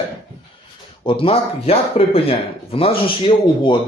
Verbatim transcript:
Однак, як припиняємо? В нас же ж є угоди.